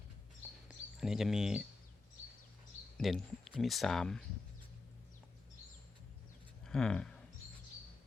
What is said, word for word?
อันนี้จะมีเด่นจะมีสามห้า